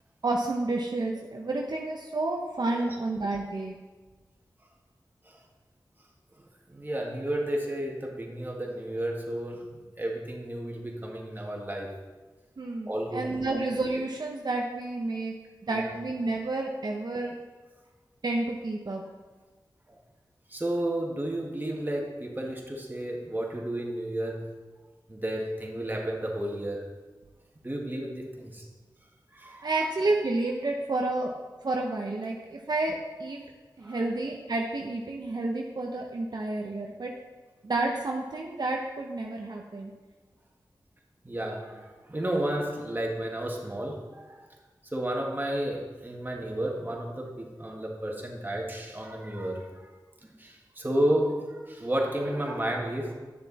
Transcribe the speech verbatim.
awesome dishes. Everything is so fun on that day. Yeah, New Year they say is the beginning of the New Year, so everything new will be coming in our life. Hmm. All good And the things. resolutions that we make that Yeah. we never ever tend to keep up. So, do you believe like people used to say what you do in New Year, that thing will happen the whole year? Do you believe in these things? I actually believed it for a for a while. Like if I eat healthy, I'd be eating healthy for the entire year. But that's something that could never happen. Yeah, you know, once like when I was small, so one of my in my neighbor, one of the people, um, the person died on the New Year. So what came in my mind is